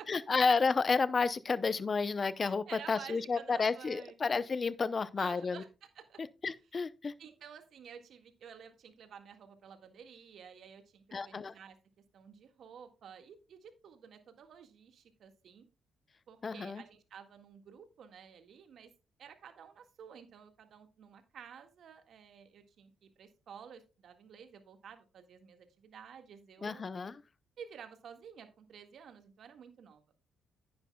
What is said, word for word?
Ah, era era a mágica das mães, né, que a roupa Era a tá suja, mágica das aparece mães. aparece limpa no armário. Então, assim, eu tive eu le tinha que levar minha roupa pra lavanderia, e aí eu tinha que Aham. organizar essa questão de roupa e e de tudo, né, toda a logística, assim, porque a Aham. gente estava num grupo, né, ali, mas era cada um na sua, então eu cada um numa casa, eh, eu tinha que ir pra escola, eu estudava inglês, eu voltava, eu fazia as minhas atividades, eu Aham. me virava sozinha com treze anos, então era muito nova.